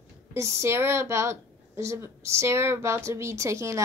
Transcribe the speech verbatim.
Is Sarah about is Sarah about to be taken out?